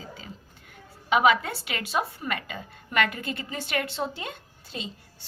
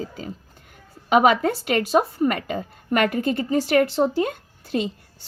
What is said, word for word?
देते हैं। अब आते हैं स्टेट्स ऑफ मैटर। मैटर की कितनी स्टेट्स होती हैं? थ्री।